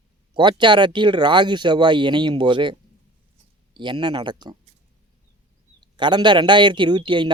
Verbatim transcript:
கோச்சாரத்தில் ராகு செவ்வாய் இணையும் போது என்ன நடக்கும்? கடந்த ரெண்டாயிரத்தி இருபத்தி ஐந்தாம்